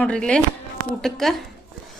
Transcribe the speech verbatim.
ನೋಡ್ರಿ ಇಲ್ಲಿ ಊಟಕ್ಕೆ